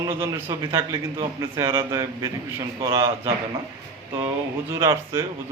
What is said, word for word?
অন্যজনের ছবি থাকলে কিন্তু আপনার চেহারা ভেরিফিকেশন করা যাবে না। তো হুজুর আসছে, হুজুর